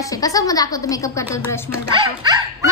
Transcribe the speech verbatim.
कसं मग दाखवतो मेकअप करतो ब्रश मध्ये दाखव